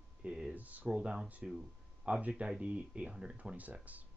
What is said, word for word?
is scroll down to object I D eight hundred twenty-six.